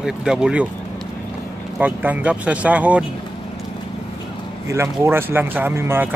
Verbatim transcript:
F W. Pagtanggap sa sahod, ilang oras lang sa aming mga